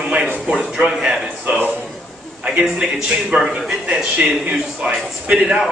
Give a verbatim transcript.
money to support his drug habit. So I get this nigga cheeseburger, he bit that shit, and he was just like, spit it out.